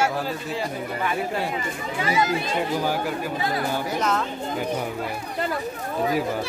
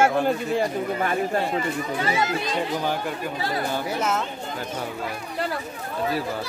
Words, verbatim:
घुमा करके मतलब यहाँ पे बैठा हुआ है। अजीब बात।